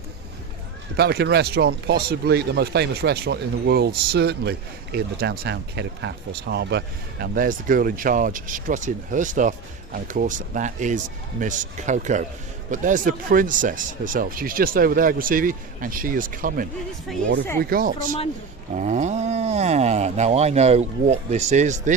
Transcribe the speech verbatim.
The Pelican Restaurant, possibly the most famous restaurant in the world, certainly in the downtown Keripathos harbour. And there's the girl in charge strutting her stuff, and of course that is Miss Coco. But there's the princess herself. She's just over there, Agrasivi, and she is coming. What have we got? Ah, now I know what this is. This